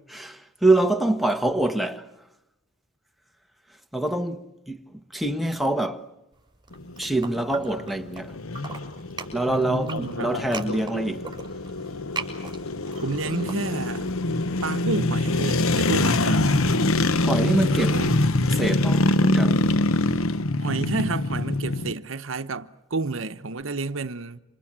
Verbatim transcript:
คือเราก็ต้องปล่อยเขาอดแหละเราก็ต้องทิ้งให้เขาแบบชินแล้วก็อดอะไรอย่างเงี้ยแล้วแล้วแล้วแล้วแทนเลี้ยงอะไรอีกผมเลี้ยงแค่ปลากุ้งหอยหอยนี่มันเก็บเศษหรอเหมือนกันหอยใช่ครับหอยมันเก็บเศษคล้ายๆกับกุ้งเลยผมก็จะเลี้ยงเป็น